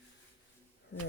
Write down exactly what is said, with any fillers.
네.